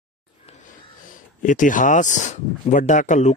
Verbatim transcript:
इतिहास वड्डा घल्लू